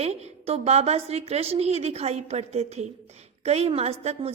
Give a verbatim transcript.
तो बाबा श्री कृष्ण ही दिखाई पड़ते थे। कई मास तक मुझे